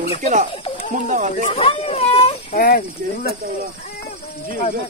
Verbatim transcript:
cái là mông đâu à? Ai thì chỉ là